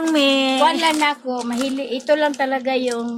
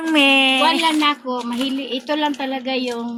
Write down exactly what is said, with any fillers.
Me. Wala na ako. Mahili. Ito lang talaga yung